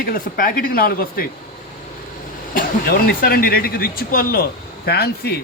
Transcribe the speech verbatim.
ప్యాకెట్కి నాలుగు వస్తాయి. ఎవరిని ఇస్తారండి రేటుకి? Rich పర్లో fancy